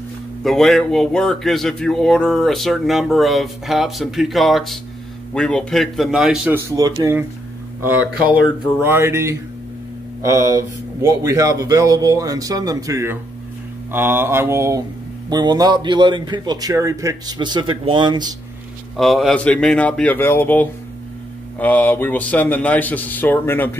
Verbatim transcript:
The way it will work is if you order a certain number of Haps and Peacocks, we will pick the nicest looking uh, colored variety of what we have available and send them to you. Uh, I will, we will not be letting people cherry pick specific ones uh, as they may not be available. Uh, we will send the nicest assortment of